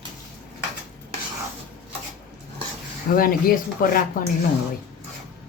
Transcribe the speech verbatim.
હવે આને ગેસ ઉપર રાખવાની ન હોય.